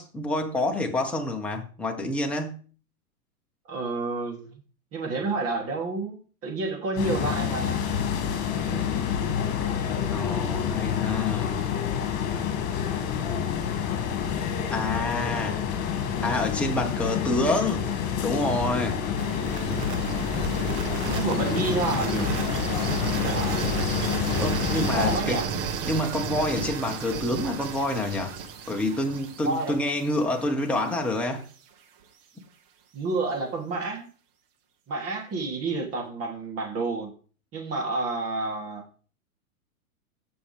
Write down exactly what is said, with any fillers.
voi có thể qua sông được mà, ngoài tự nhiên á. Ờ, nhưng mà thế mới hỏi là ở đâu? Tự nhiên nó có nhiều loại mà. Ồ, hay ha. À, à ở trên bàn cờ tướng. Đúng rồi. Của vẫn ghi họa nhiều. Ơ, nhưng mà cái nhưng mà con voi ở trên bàn cờ tướng là con voi nào nhỉ? Bởi vì tôi tôi tôi nghe ngựa tôi mới đoán ra được em. Ngựa là con mã. Mã thì đi được tầm bằng bản đồ, nhưng mà ờ,